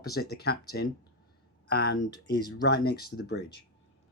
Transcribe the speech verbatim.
opposite the captain and is right next to the bridge.